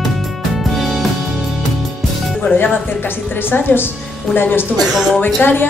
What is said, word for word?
Bueno, ya va a hacer casi tres años, un año estuve como becaria.